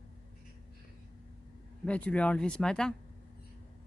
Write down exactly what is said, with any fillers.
Bah, tu l'as enlevé ce matin.